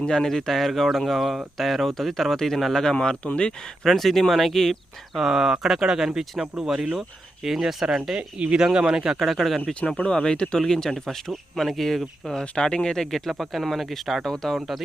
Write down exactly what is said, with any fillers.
గింజ అనేది తయారు కావడం తయారవుతుంది. తర్వాత ఇది నల్లగా మారుతుంది. ఫ్రెండ్స్ ఇది మనకి అక్కడక్కడ కనిపించినప్పుడు వరిలో ఏం చేస్తారంటే ఈ విధంగా మనకి అక్కడక్కడ కనిపించినప్పుడు అవి అయితే తొలగించండి. ఫస్ట్ మనకి స్టార్టింగ్ అయితే గెట్ల పక్కన మనకి స్టార్ట్ అవుతూ ఉంటుంది.